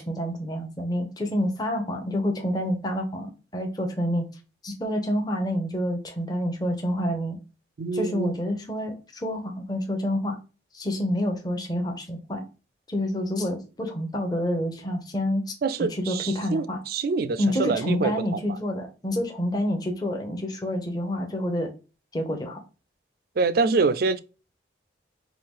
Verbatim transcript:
承担怎么样子，你就是你撒了谎，你就会承担你撒了谎而做出的命；说了真话，那你就承担你说了真话的命。就是我觉得说说谎跟说真话，其实没有说谁好谁坏。就是说，如果不从道德的逻辑上先但是你去做批判的心话，心理的承你就是受能力会不承担你同吧？去做的，你就承担你去做了，你去说了这句话，最后的结果就好。对，但是有些